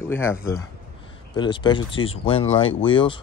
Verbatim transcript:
We have the Billet Specialties Wind Light wheels.